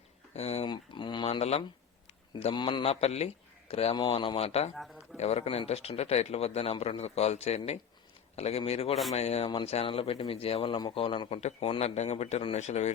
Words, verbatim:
మండలం దమ్మన్నపల్లి గ్రామం అన్నమాట. ఎవరికైనా ఇంట్రెస్ట్ ఉంటే టైటిల్ వద్ద నెంబర్ ఉంటుంది, కాల్ చేయండి. అలాగే మీరు కూడా మన ఛానల్లో పెట్టి మీ జీవాలను అమ్ముకోవాలనుకుంటే ఫోన్ అడ్డంగా పెట్టి రెండు నిమిషాలు